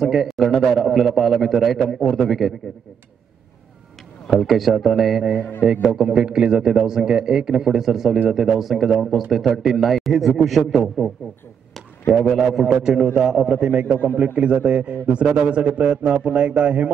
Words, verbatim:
कर्णधार आपल्याला पाहायला मिळतो right arm over the wicket. हलक्याशा हाताने एक धाव कंप्लीट केली जाते. धावसंख्या एक ने पुढे सरसावली जाते. धावसंख्या जाऊन पोहोचते थर्टी नाईन. हे झुकू शकतो. यावेळेला फुलटॉस चेंडू होता. अप्रतिम एक धाव कंप्लीट केली जाते. दुसऱ्या धावेसाठी प्रयत्न पुन्हा एकदा हेमंत